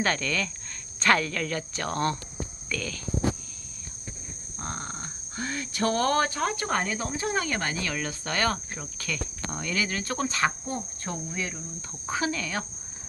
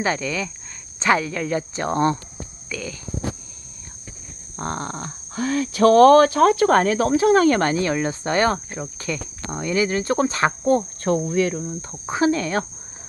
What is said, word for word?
달에 잘 열렸죠. 네. 아, 저 저쪽 안에도 엄청나게 많이 열렸어요. 이렇게 어, 얘네들은 조금 작고 저 위에로는 더 크네요.